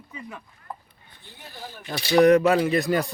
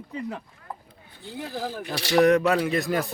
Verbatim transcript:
असं बालंगेसने असं